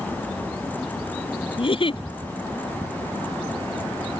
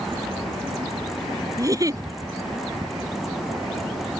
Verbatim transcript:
(no speech)